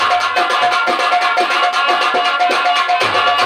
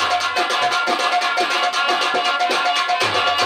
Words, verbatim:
(no speech)